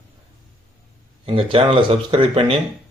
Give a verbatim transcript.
எங்கள் சேனலை சப்ஸ்கிரைப் பண்ணி